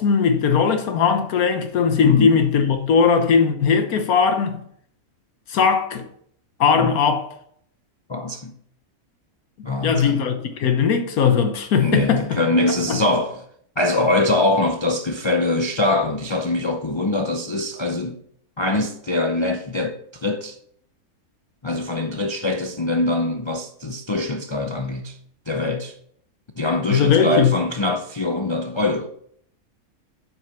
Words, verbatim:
mit der Rolex am Handgelenk, dann sind die mit dem Motorrad hin und her gefahren, zack, Arm ab. Wahnsinn. Ja, die, die kennen nichts. Also. Nee, die können nichts. Es ist auch, also heute auch noch das Gefälle stark. Und ich hatte mich auch gewundert, das ist also eines der, der dritt, also von den drittschlechtesten Ländern, was das Durchschnittsgehalt angeht, der Welt. Die haben ein Durchschnittsgehalt von knapp vierhundert Euro.